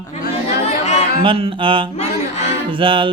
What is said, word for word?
Man a Zal